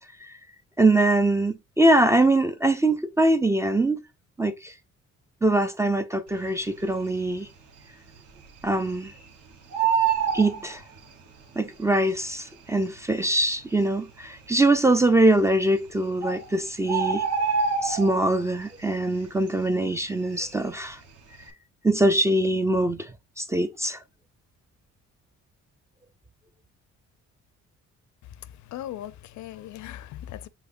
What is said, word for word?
And then, yeah, I mean, I think by the end, like the last time I talked to her, she could only um, eat like rice and fish, you know. She was also very allergic to like the city smog and contamination and stuff. And so she moved states. Oh, okay. That's